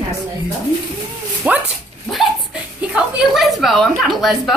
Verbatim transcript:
Not a lesbo. What? What? He called me a lesbo. I'm not a lesbo.